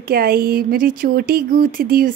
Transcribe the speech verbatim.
क्या आई मेरी चोटी गूंथ दी